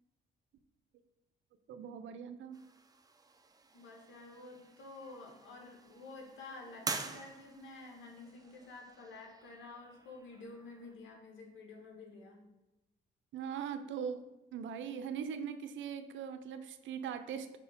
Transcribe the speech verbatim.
तो बहुत बढ़िया था। बस यार वो तो, और वो इतना लकी था कि उसने हनी सिंह के साथ कोलैब करा और उसको वीडियो में भी लिया, म्यूजिक वीडियो में भी लिया। हाँ तो भाई हनी सिंह ने किसी एक मतलब स्ट्रीट आर्टिस्ट